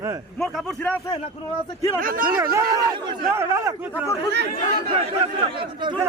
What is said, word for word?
মোর কাপড় ছিড়া আছে না কোনো আছে কি